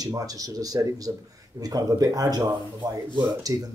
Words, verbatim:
You might have sort of said it was a, it was kind of a bit agile in the way it worked, even